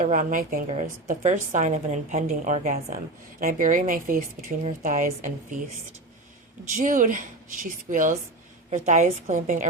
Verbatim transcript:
around my fingers, the first sign of an impending orgasm, and I bury my face between her thighs and feast. "Jude," she squeals, her thighs clamping